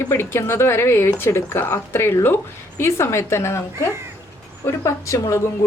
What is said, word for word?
പിടിക്കുന്നത് വരെ വേവിച്ചെടുക്കുക. അത്രയേ ഉള്ളൂ. ഈ സമയത്ത് തന്നെ നമുക്ക് ഒരു പച്ചമുളകും